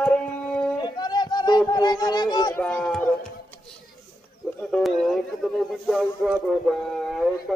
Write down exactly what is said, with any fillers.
एक दिन भी